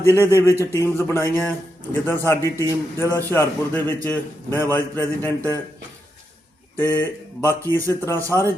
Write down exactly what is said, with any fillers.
ਜ਼ਿਲ੍ਹੇ ਦੇ ਵਿੱਚ ਟੀਮਸ ਬਣਾਈਆਂ ਜਿੱਦਾਂ ਸਾਡੀ ਟੀਮ ਜ਼ਿਲ੍ਹਾ ਹੁਸ਼ਿਆਰਪੁਰ ਦੇ ਵਿੱਚ ਮੈਂ ਵਾਈਸ ਪ੍ਰੈਜ਼ੀਡੈਂਟ ਤੇ ਬਾਕੀ ਇਸੇ ਤਰ੍ਹਾਂ ਸਾਰੇ